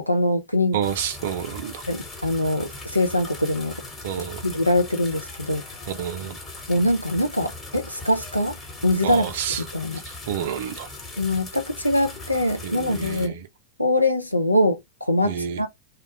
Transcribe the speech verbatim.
他の国に、ああ、そうなんだ。あの生産国でも売られてるんですけど、うん、なんか中えスカスカ水がみたいな。そうなんだ。全く違って、なのでほうれん草を小松菜